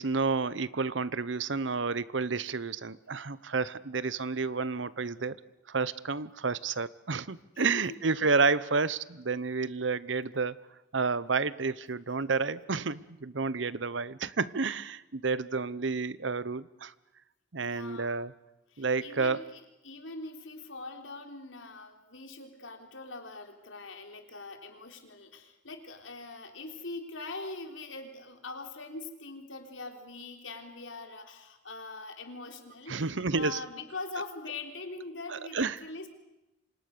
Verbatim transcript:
no equal contribution or equal distribution. First, there is only one motto is there: first come, first serve. If you arrive first, then you will uh, get the uh, bite. If you don't arrive, you don't get the bite. That's the only uh, rule. And uh, like uh, even even if we fall down, uh, we should control our cry, like uh, emotional, like uh, if we cry, we, uh, our friends think that we are weak and we are uh, uh, emotional, yes, uh, because of maintaining that we literally